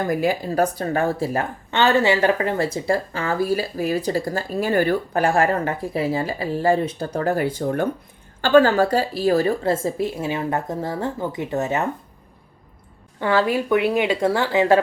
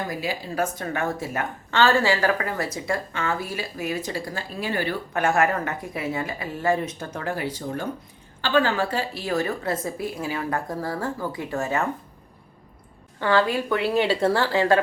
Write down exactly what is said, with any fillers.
വലിയ ഇൻട്രസ്റ്റ് ഉണ്ടാവത്തില്ല. ആ ഒരു നേന്ത്രപ്പഴം വെച്ചിട്ട് ആവിയിൽ വേവിച്ചെടുക്കുന്ന ഇങ്ങനൊരു പലഹാരം ഉണ്ടാക്കി കഴിഞ്ഞാൽ എല്ലാവരും ഇഷ്ടത്തോടെ കഴിച്ചോളും. അപ്പോൾ നമുക്ക് ഈ ഒരു റെസിപ്പി എങ്ങനെയാണ് ഉണ്ടാക്കുന്നതെന്ന് നോക്കിയിട്ട് വരാം. ആവിയിൽ പുഴുങ്ങിയെടുക്കുന്ന നേന്ത്ര